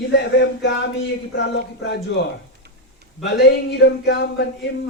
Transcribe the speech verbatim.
Ile evem kami ki pralok ki prajo. Balay ngidam kam ban im